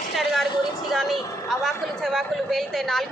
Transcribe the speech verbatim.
గారి గురించి కానీ అవాకులు చెవాకులు వెళ్తే నాలుగు